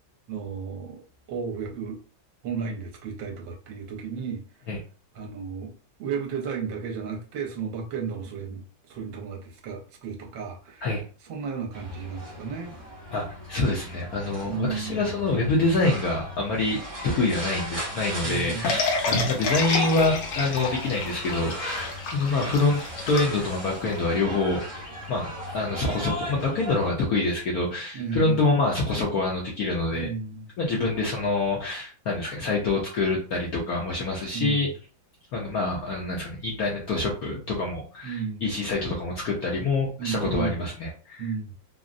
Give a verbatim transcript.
のをウェブオンラインで作りたいとかっていう時に、はい、あのウェブデザインだけじゃなくてそのバックエンドもそれにそれに伴って使作るとか、はい、そんなような感じなんですかね。あ、そうですね。あの、うん、私がそのウェブデザインがあまり得意ではないんですないので、あのデザインはあのできないんですけど、まあ、フロントエンドとバックエンドは両方、まあ、あのそこそこ、まあ、バックエンドの方が得意ですけど、うん、フロントもまあそこそこあのできるので、うん、まあ、自分でそのなんですかね、サイトを作ったりとかもしますし、うん、あのまあ、あのなんですかね、インターネットショップとかも、うん、イーシー サイトとかも作ったりもしたことはありますね。うんうん